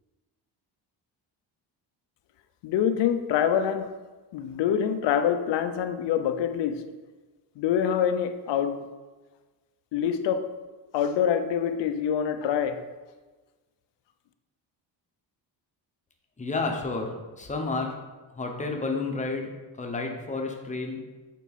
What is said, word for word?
Do you think travel and do you think travel plans and your bucket list? Do you have any out list of outdoor activities you wanna try? Yeah, sure. Some are hot air balloon ride, a light forest trail,